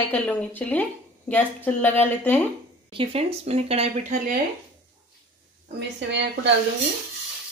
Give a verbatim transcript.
Fry कर लूँगी। चलिए गैस लगा लेते हैं। देखिए फ्रेंड्स, मैंने कढ़ाई बिठा लिया है। मैं सेवइयाँ को डाल दूँगी।